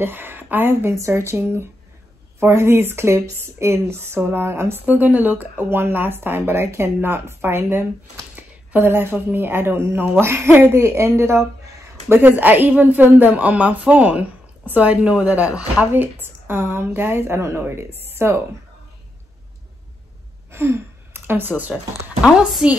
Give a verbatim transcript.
I have been searching for these clips in so long. I'm still gonna look one last time, but I cannot find them for the life of me. I don't know where they ended up, because I even filmed them on my phone, so I know that I'll have it. Um guys, I don't know where it is, so hmm, I'm so stressed. I want to see